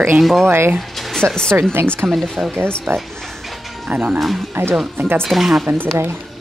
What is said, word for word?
angle, I so certain things come into focus, but I don't know. I don't think that's going to happen today.